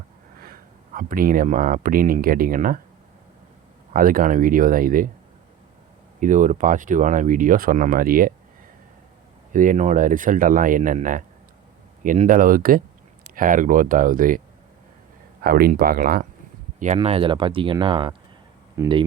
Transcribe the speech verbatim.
அப்படிங்கிற மா அப்படின்னு நீங்கள் கேட்டிங்கன்னா அதுக்கான வீடியோ தான் இது. இது ஒரு பாசிட்டிவான வீடியோ. சொன்ன மாதிரியே இது என்னோடய ரிசல்ட்டெல்லாம் என்னென்ன, எந்த அளவுக்கு ஹேர் க்ரோத் ஆகுது அப்படின்னு பார்க்கலாம். ஏன்னா இதில் பார்த்திங்கன்னா இந்த